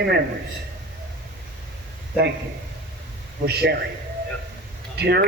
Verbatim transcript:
Memories. Thank you for sharing. Dear